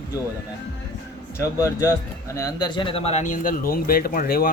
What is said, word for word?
જુઓ તમે જબરજસ્ત. અને અંદર છે ને તમારે આની અંદર લોંગ બેલ્ટ પણ રહેવાનું